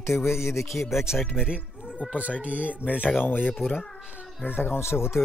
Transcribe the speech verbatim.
होते हुए ये देखिए बैक साइड मेरे ऊपर साइड ये मेल्टा गांव है, ये पूरा मेल्टा गांव से होते हुए